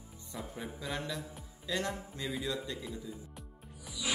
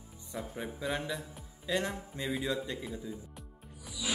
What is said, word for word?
subscribe කරන්න. එහෙනම් මේ වීඩියෝ එකත් එක්ක එකතු වෙමු.